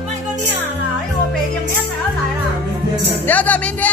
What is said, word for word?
卖个量了，因为我北京明天才要来了。留到明天。